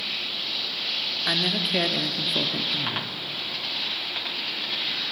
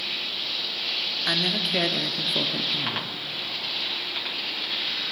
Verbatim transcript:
I never cared anything for him anymore.